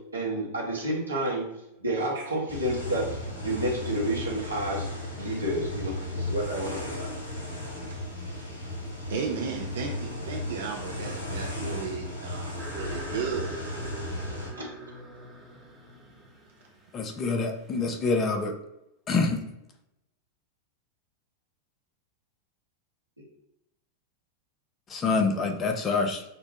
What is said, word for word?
and at the same time, they have confidence that the next generation has leaders. You know, this is what I want to say. Amen. Thank you, thank you, Albert. That's, that's really, uh, really good. That's good. That's good, Albert. Son, like that's our